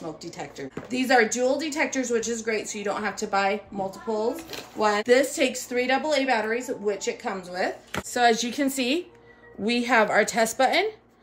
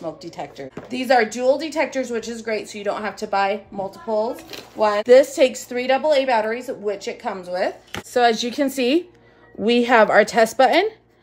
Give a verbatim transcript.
smoke detector. These are dual detectors, which is great, so you don't have to buy multiples. One, this takes three double A batteries, which it comes with. So as you can see, we have our test button,